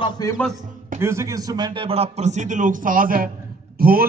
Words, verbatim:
Famous music instrument है, बड़ा प्रसिद्ध लोक साज है ढोल।